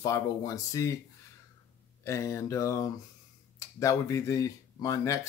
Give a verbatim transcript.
five oh one c, and um, that would be the my next